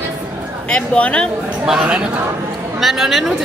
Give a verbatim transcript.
È buona, ma non è nutriente. Ma non è nutriente.